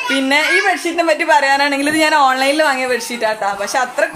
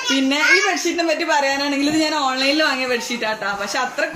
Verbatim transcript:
പിന്നെ ഈ ബെഡ്ഷീറ്റിനെ പറ്റി പറയാനാണെങ്കിൽ ഇത് ഞാൻ ഓൺലൈനിൽ വാങ്ങിയ ബെഡ്ഷീറ്റ് ആട്ടാ. പക്ഷെ അത്ര